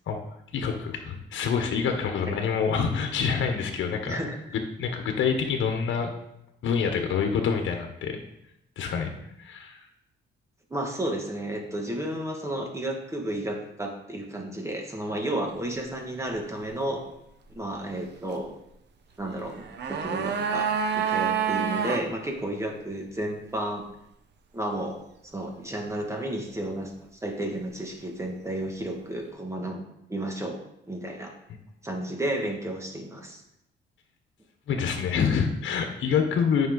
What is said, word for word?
あ、医学。すごいですね。医学のこと何も知らないんですけど、なんか、ぐ、なんか具体的にどんな分野というかどういうことみたいなんて、ですかね。まあそうですね。えっと、自分はその医学部医学科っていう感じで、そのまあ要はお医者さんになるための、まあえっと、なんだろう、ところとかに通っているので、まあ結構医学全般、まあもうその医者になるために必要な最低限の知識全体を広くこう学びましょうみたいな感じで勉強をしています。すごいですね。医学部